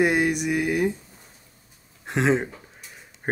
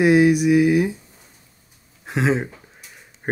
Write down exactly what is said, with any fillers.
Daisy.